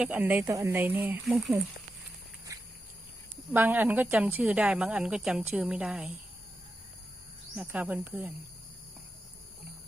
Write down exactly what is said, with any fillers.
อันใดต่ออันใดเนี่ยมุกหนึ่งบางอันก็จำชื่อได้บางอันก็จำชื่อไม่ได้นะคะเพื่อนๆ